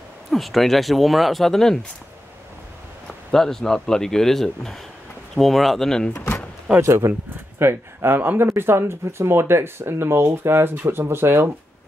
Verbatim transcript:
Oh, strange, actually warmer outside than in. That is not bloody good, is it? It's warmer out than in. Oh, it's open. Great. Um, I'm going to be starting to put some more decks in the mold, guys, and put some for sale.